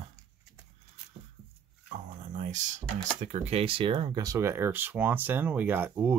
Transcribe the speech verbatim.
Oh, and a nice, nice thicker case here. I guess we got Eric Swanson. We got, ooh,